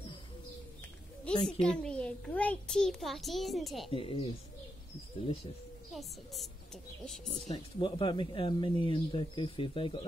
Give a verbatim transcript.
This Thank is going to be a great tea party, isn't it? It is. It's delicious. Yes, it's delicious. What's next? What about um, Minnie and uh, Goofy? Have they got